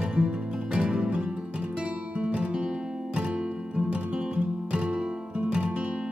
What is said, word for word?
(no speech)